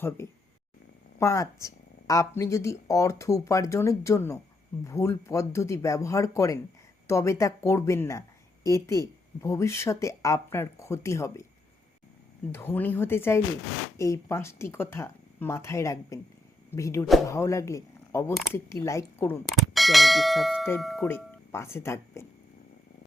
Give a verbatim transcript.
হবে। পাঁচ, আপনি যদি অর্থ উপার্জনের জন্য ভুল পদ্ধতি ব্যবহার করেন তবে তা করবেন না, এতে ভবিষ্যতে আপনার ক্ষতি হবে। ধনী হতে চাইলে এই পাঁচটি কথা মাথায় রাখবেন। ভিডিওটি ভালো লাগলে অবশ্যই একটি লাইক করুন, চ্যানেলটি সাবস্ক্রাইব করে পাশে থাকবেন।